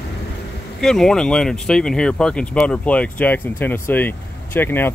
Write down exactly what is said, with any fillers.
Good morning, Leonard Stephen here, Perkins Motorplex, Jackson, Tennessee. Checking out